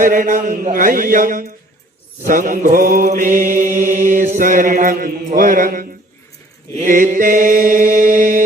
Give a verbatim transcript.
शरणं संघो मे शरणं वरं एते